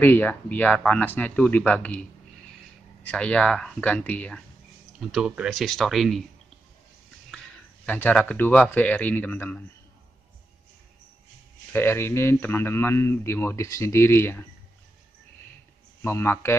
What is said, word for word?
ya, biar panasnya itu dibagi. Saya ganti ya untuk resistor ini. Dan cara kedua V R ini teman-teman. V R ini teman-teman dimodif sendiri ya, memakai